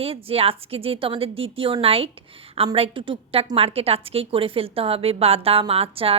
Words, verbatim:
যে আজকে যেহেতু আমাদের দ্বিতীয় নাইট, আমরা একটু টুকটাক মার্কেট আজকেই করে ফেলতে হবে। বাদাম, আচার,